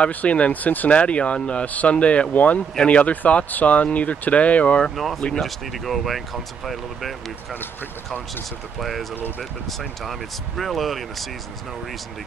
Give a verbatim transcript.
Obviously, and then Cincinnati on uh, Sunday at one. Yep. Any other thoughts on either today or? No, I think we up? just need to go away and contemplate a little bit. We've kind of pricked the conscience of the players a little bit, but at the same time, it's real early in the season. There's no reason to